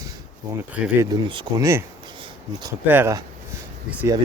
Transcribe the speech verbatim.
On est privé de ce qu'on est. Notre père a essayé avec